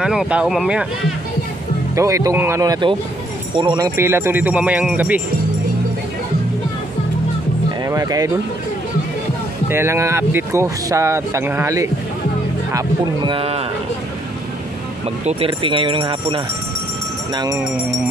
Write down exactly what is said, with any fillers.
Ano, tao mamaya. Ito, itong ano na to, puno ng pila to dito mamayang gabi. Eh mga ka-idol, kaya lang ang update ko sa tanghali. Hapon, mga magto thirty ngayon ng hapon na ng